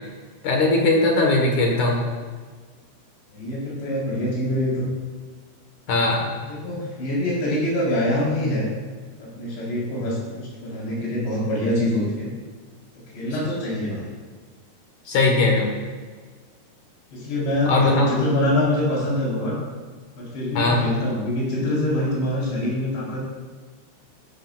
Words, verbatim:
पहले भी खेलता था, अभी भी खेलता हूँ। ये फिर तो यार बढ़िया चीज है ये तो। हाँ। देखो ये भी एक तरीके का व्यायाम ही है, अपने शरीर को हष्ट पुष्ट बनाने के लिए बहुत बढ़िया चीज होती है। तो खेलना तो चाहिए भाई। सही कह रहे हो। इसलिए मैं, और देखो चित्र बताओ। बनाना मुझे पसंद है बहुत, बट फिर भी मैं हाँ। खेलता हूँ क्योंकि चित्र से भाई तुम्हारा शरीर में ताकत